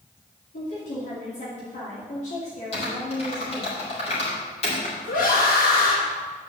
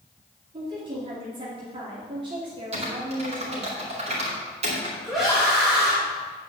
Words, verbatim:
In fifteen seventy-five, when Shakespeare was eleven years of age,